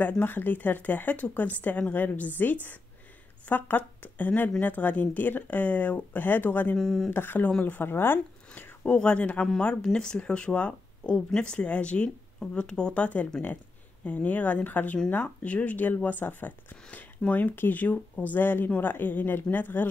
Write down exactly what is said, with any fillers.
بعد ما خليتها ارتاحت وكنستعن غير بالزيت فقط. هنا البنات غادي ندير آه هادو غادي ندخلهم للفران وغادي نعمر بنفس الحشوه وبنفس العجين وبطبوطات البنات، يعني غادي نخرج منها جوج ديال الوصفات. المهم كيجيو غزالين ورائعين البنات. غير